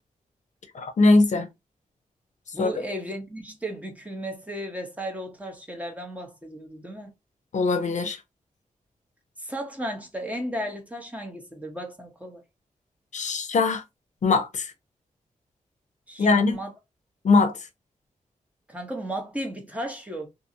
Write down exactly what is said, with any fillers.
Neyse. Bu Söyle. evrenin işte bükülmesi vesaire o tarz şeylerden bahsediyordu değil mi? Olabilir. Satrançta en değerli taş hangisidir? Baksana kolay. Şahmat. Yani Şahmat. mat. Kanka mat diye bir taş yok.